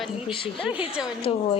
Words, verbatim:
तो